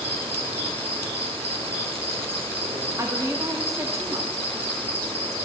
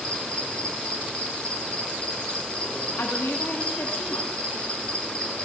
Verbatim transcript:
I believe I was fifteen.